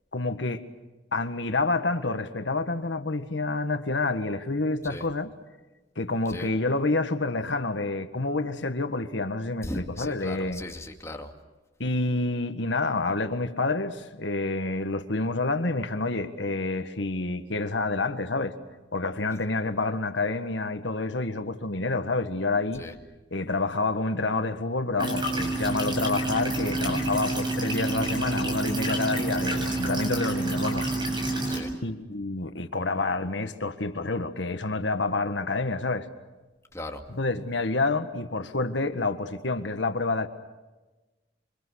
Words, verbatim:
como que admiraba tanto, respetaba tanto a la Policía Nacional y el Ejército y estas sí. cosas, que como sí. que yo lo veía súper lejano de cómo voy a ser yo policía, no sé si me explico, ¿sabes? Sí, claro. de... sí, sí, sí, claro. Y, y nada, hablé con mis padres, eh, lo estuvimos hablando y me dijeron, oye, eh, si quieres adelante, ¿sabes? Porque al final tenía que pagar una academia y todo eso y eso cuesta un dinero, ¿sabes? Y yo ahora ahí... Sí. Eh, trabajaba como entrenador de fútbol, pero vamos, se llama malo trabajar, que trabajaba pues, tres días a la semana, una hora y media cada día de entrenamientos de los niños, vamos. Y, y, y cobraba al mes doscientos euros, que eso no te da para pagar una academia, ¿sabes? Claro. Entonces me ayudaron y por suerte la oposición, que es la prueba de